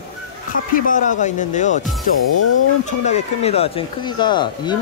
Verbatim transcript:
카피바라가 있는데요. 진짜 엄청나게 큽니다. 지금 크기가